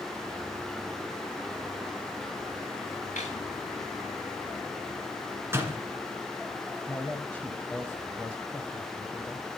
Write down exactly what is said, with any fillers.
Now let it heat both both